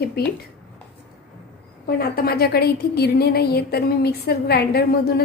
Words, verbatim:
हे पीठ. पण आता माझ्याकडे इथे गिरणी नाही आहे, तर मी मिक्सर ग्राइंडरमधूनच